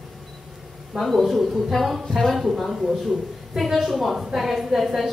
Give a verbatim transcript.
芒果树土台湾台湾土芒果树，这棵树哈大概是在三十